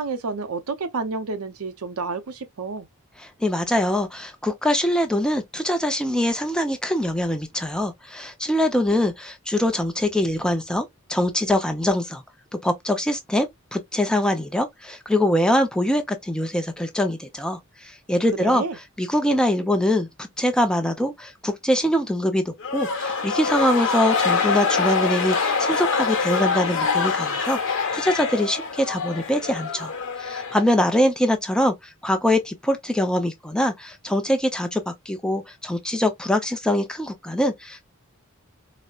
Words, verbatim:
에서는 어떻게 반영되는지 좀 더 알고 싶어. 네, 맞아요. 국가 신뢰도는 투자자 심리에 상당히 큰 영향을 미쳐요. 신뢰도는 주로 정책의 일관성, 정치적 안정성, 또 법적 시스템, 부채 상환 이력, 그리고 외환 보유액 같은 요소에서 결정이 되죠. 예를 들어, 그래? 미국이나 일본은 부채가 많아도 국제 신용 등급이 높고, 위기 상황에서 정부나 중앙은행이 신속하게 대응한다는 믿음이 강해서 투자자들이 쉽게 자본을 빼지 않죠. 반면 아르헨티나처럼 과거에 디폴트 경험이 있거나 정책이 자주 바뀌고 정치적 불확실성이 큰 국가는